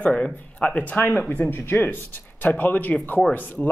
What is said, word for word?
However, at the time it was introduced, typology, of course,